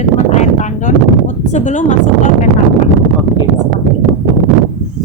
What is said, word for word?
teman klien tandon sebelum masuk ke petakan. Oke.